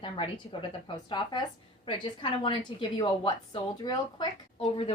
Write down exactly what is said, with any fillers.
I'm ready to go to the post office, but I just kind of wanted to give you a what sold real quick over the